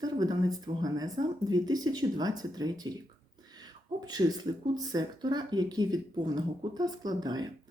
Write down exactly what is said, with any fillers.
Видавництво Генеза, дві тисячі двадцять третій рік. Обчисли кут сектора, який від повного кута складає